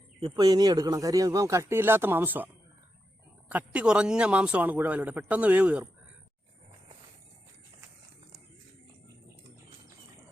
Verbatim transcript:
ഇപ്പോൾ ഇനി എടുക്കണം. കാര്യം ഇപ്പം കട്ടിയില്ലാത്ത മാംസമാണ്, കട്ടി കുറഞ്ഞ മാംസമാണ് കുഴവലയുടെ, പെട്ടെന്ന് വേവ് കയറും.